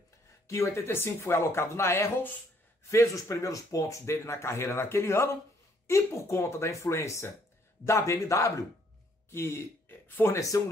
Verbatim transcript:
que em oitenta e cinco foi alocado na Arrows, fez os primeiros pontos dele na carreira naquele ano, e por conta da influência da B M W, que forneceu um